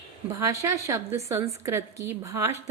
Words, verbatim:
भाषा शब्द संस्कृत की भाष